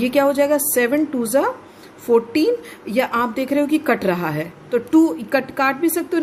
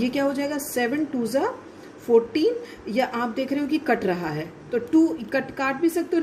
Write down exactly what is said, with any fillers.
ये क्या हो जाएगा, सेवन टू ज़ा फोर्टीन, या आप देख रहे हो कि कट रहा है तो टू कट काट भी सकते हो,